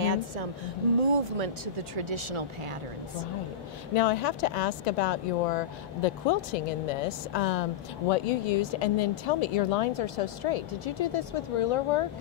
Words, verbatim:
Add some mm-hmm. movement to the traditional patterns. Right. Now I have to ask about your the quilting in this, um, what you used, and then tell me, your lines are so straight. Did you do this with ruler work?